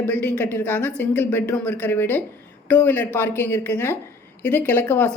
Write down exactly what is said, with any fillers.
Building கட்டியிருக்காங்க. Single bedroom இருக்கிற வீடு. டூ வீலர் பார்க்கிங் இருக்குங்க. இது கிழக்கு வாசல்.